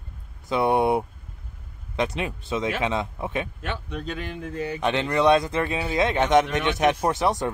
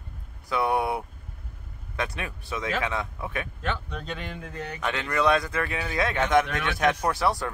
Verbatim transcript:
So that's new. So they yep. kind of, okay. Yeah, they're getting into the egg. I space. didn't realize that they were getting into the egg. Yep, I thought they just had for cell service.